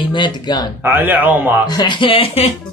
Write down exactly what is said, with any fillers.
عماد كان علي عمر